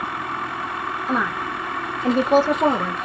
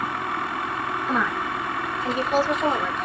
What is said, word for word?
Come on. Can you be closer forward?